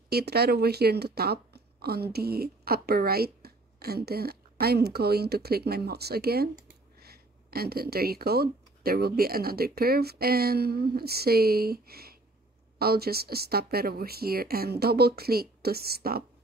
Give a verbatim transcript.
it right over here in the top on the upper right, and then I'm going to click my mouse again, and then there you go. There will be another curve, and say I'll just stop right over here and double click to stop